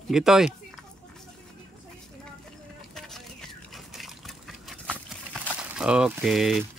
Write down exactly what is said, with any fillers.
Gitoy. Okay.